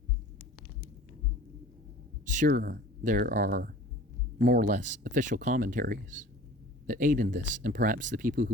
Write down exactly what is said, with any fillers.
Sure, there are more or less official commentaries that aid in this, and perhaps the people who